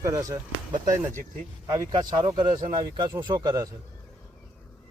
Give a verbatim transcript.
કરે છે બતાવી નજીકથી આ વિકાસ સારો કરે છે અને આ વિકાસ ઓછો કરે છે।